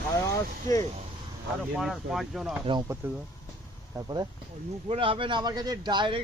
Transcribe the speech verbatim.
আসছে আরো পাঁচজন তারপরে উপরে হবে না আমার কাছে ডাইরেক্ট